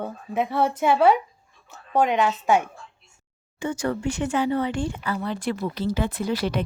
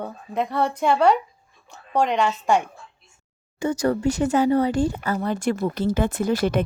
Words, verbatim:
দেখা হচ্ছে আবার পরে রাস্তায়। তো চব্বিশে জানুয়ারির আমার যে বুকিংটা ছিল সেটা